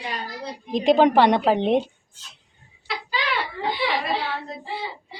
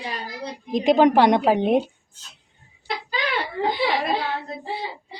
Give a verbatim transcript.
इथे पण पानं पडलीत.